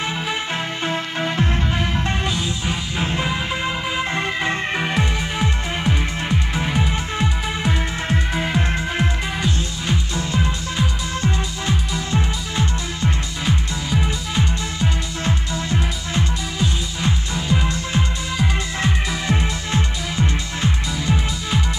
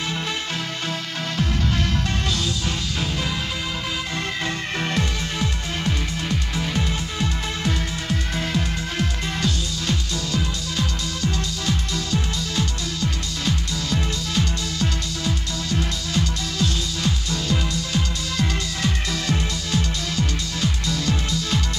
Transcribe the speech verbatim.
(no speech)